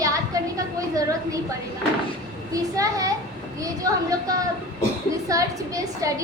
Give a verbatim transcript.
याद करने का कोई ज़रूरत नहीं पड़ेगा। तीसरा है ये जो हम लोग का रिसर्च बेस्ड स्टडी